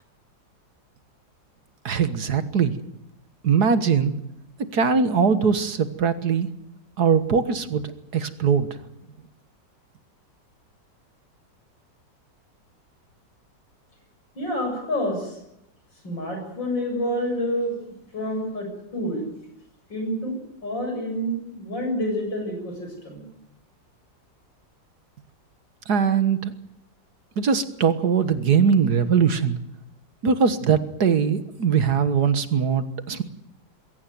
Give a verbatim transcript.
Exactly. Imagine carrying all those separately, our pockets would explode. Yeah, of course. Smartphone evolved uh, from a tool into all in one digital ecosystem. And we just talk about the gaming revolution because that day we have one smart